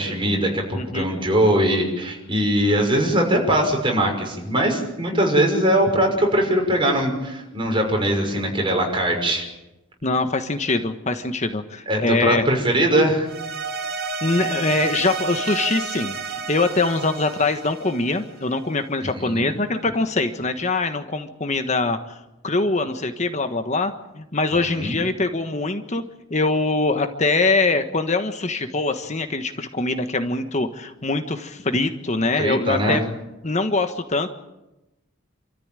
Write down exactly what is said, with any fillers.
Mi, daqui a pouco tem um Joey, e às vezes até passa o temaki, assim, mas muitas vezes é o prato que eu prefiro pegar num, num japonês, assim, naquele à la carte. Não, faz sentido, faz sentido. É teu prato É, preferido, é? n- é, Japo- sushi, sim. Eu até uns anos atrás não comia, eu não comia comida japonesa, naquele preconceito, né? De, ah, não como comida crua, não sei o que, blá blá blá. Mas hoje em dia me Uhum. pegou muito. Eu até, quando é um sushi roll assim, aquele tipo de comida que é muito, muito frito, né? Eu, eu Frita, até né? não gosto tanto.